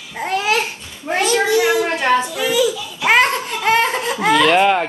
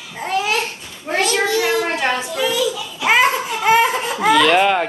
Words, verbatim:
Where's your camera, Jasper? Yeah.